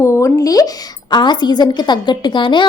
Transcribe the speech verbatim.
only ఆ సీజన్కి తగ్గట్టుగానే